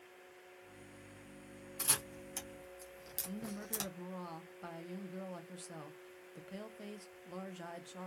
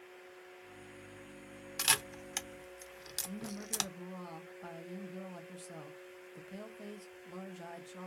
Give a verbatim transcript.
In The Murder of Rouen by a young girl like herself, the pale-faced, large-eyed Charlotte